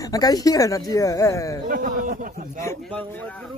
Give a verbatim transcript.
Ang kaya na dia. Eh.